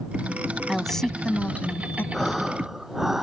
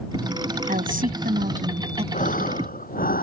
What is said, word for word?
I'll seek them out and get them.